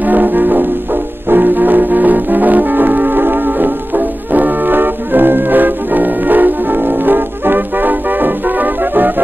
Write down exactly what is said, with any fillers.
(no speech)